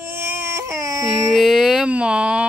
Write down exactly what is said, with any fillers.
ఏ మా